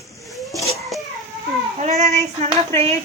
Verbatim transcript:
அவ்வளோதான் கைஸ், நல்லா ஃப்ரை